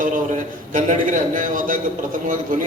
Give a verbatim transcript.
ಅವರ ಕನ್ನಡಿಗರೇ ಅನ್ಯಾಯವಾದಾಗ ಪ್ರಥಮವಾಗಿ ಧ್ವನಿ